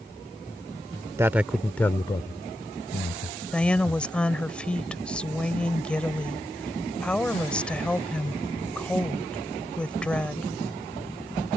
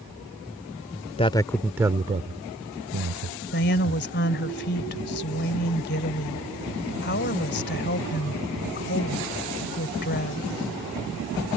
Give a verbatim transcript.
That I couldn't tell you, Debbie. Diana was on her feet, swaying giddily, powerless to help him, cold with dread.